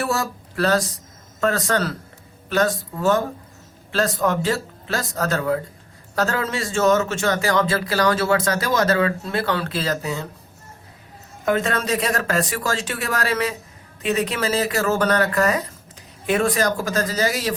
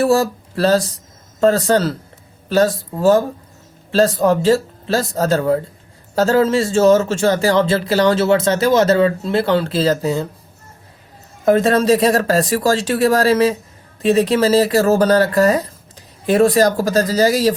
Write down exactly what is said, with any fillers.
Verb plus person plus verb plus object plus other word. Other word means जो और कुछ आते हैं, ऑब्जेक्ट के अलावा जो वर्ड्स आते हैं वो अदर वर्ड में काउंट किए जाते हैं। अब इधर हम देखें अगर पैसिव पॉजिटिव के बारे में, तो ये देखिए मैंने एक रो बना रखा है, एरो से आपको पता चल जाएगा ये